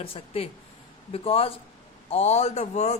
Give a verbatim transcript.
कर सकते, because all the work